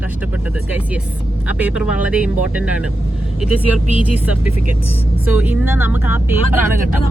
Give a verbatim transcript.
കഷ്ടപ്പെട്ടത് guys. Yes, ആ paper വളരെ important ആണ്. It is your P G certificate. So ഇന്ന് നമുക്ക് ആ പേപ്പറാണ് കിട്ടുന്നത്.